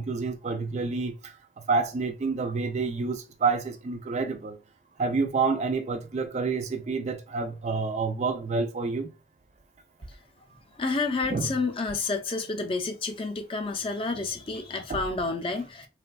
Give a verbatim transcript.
cuisines particularly fascinating. The way they use spice is incredible. Have you found any particular curry recipe that have uh, worked well for you? I have had some uh, success with the basic chicken tikka masala recipe I found online.